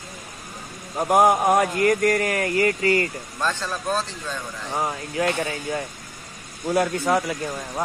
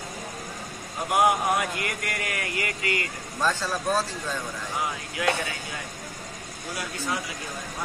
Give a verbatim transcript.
बाबा आज ये दे रहे हैं ये ट्रीट, माशाल्लाह बहुत एंजॉय हो रहा है। हाँ एंजॉय करें एंजॉय, कूलर भी साथ लगे हुए हैं।